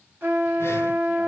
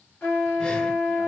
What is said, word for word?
(no speech)